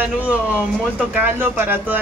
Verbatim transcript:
saludo molto caldo para toda